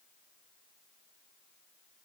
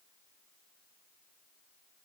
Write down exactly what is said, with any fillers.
(no speech)